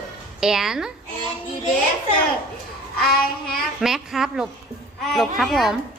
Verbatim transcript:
and and the desert I have แม็กครับหลบหลบครับผม